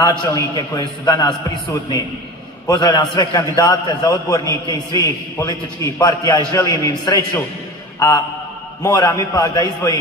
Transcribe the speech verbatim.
načelnike koji su danas prisutni. Pozdravljam sve kandidate za odbornike iz svih političkih partija i želim im sreću, a moram ipak da izdvojim